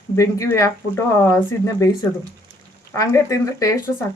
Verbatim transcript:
ಬೆಂಕಿ ಹಾಕ್ಬಿಟ್ಟು ಸಿದನೆ ಬೇಯಿಸೋದು. ಹಂಗೆ ತಿಂದರೆ ಟೇಸ್ಟು ಸಾಕು.